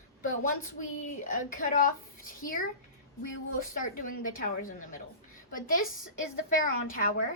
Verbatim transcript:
But once we uh, cut off here, we will start doing the towers in the middle. But this is the Pharaon Tower.